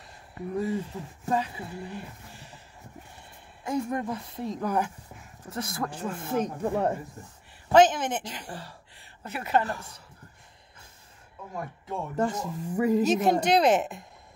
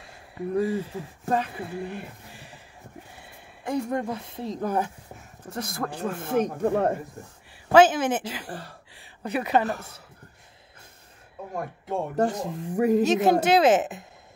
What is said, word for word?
move the back of me. Even with my feet, like, I just switched my feet, but like... Wait a minute. Oh, you're kind of... Oh my God. That's what? really... You can do it.